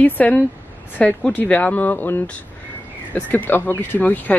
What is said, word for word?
Es hält gut die Wärme und es gibt auch wirklich die Möglichkeit,